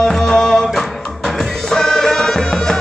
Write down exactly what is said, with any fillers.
Amen.